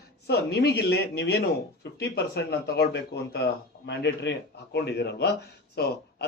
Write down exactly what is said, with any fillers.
so ನಿಮಗಿಲ್ಲಿ ನೀವೇನು fifty percent ನ ತಗೊಳ್ಬೇಕು ಅಂತ ಮ್ಯಾಂಡೇಟರಿ ಹಾಕೊಂಡಿದ್ದೀರಲ್ವಾ, ಸೊ